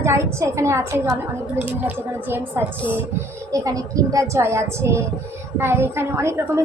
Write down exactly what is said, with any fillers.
যা ইচ্ছে এখানে আছে, অনেকগুলো জিনিস আছে। এখানে জেমস আছে, এখানে কিন্ডার জয় আছে, এখানে অনেক রকমের